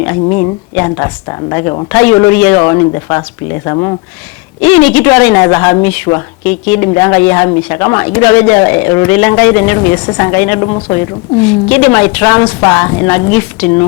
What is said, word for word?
I mean, you understand. Like untai oloriega on in the first place amo. Hii ni kitu ara inaweza hamishwa. Kidi mdanga ye hamisha kama ikiwa weja olorelanga ile nero yesesa ngai na domo so iru. Kidi my transfer in a gift no.